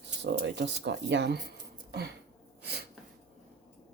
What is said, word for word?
So I just got yam.